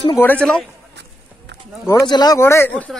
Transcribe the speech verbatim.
घोड़े चलाओ, घोड़े चलाओ, घोड़े।